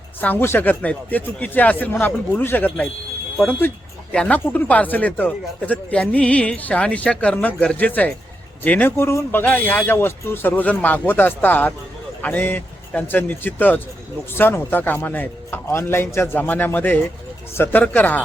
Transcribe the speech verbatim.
सांगू शकत नाहीत, ते चुकीचे असेल म्हणून आपण बोलू शकत नाहीत. परंतु त्यांना कुठून पार्सल येतं त्याचं त्यांनीही शहानिशा करणं गरजेचं आहे, जेणेकरून बघा ह्या ज्या वस्तू सर्वजण मागवत असतात आणि त्यांचं निश्चितच नुकसान होता कामा नयेत. ऑनलाईनच्या जमान्यामध्ये सतर्क राहा.